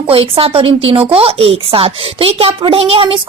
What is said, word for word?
को एक साथ और इन तीनों को एक साथ। तो ये क्या पढ़ेंगे हम इसको